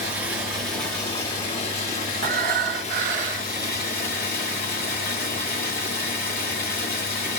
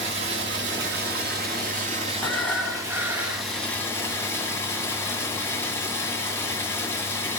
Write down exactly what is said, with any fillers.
(no speech)